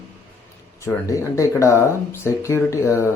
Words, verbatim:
చూడండి, అంటే ఇక్కడ సెక్యూరిటీ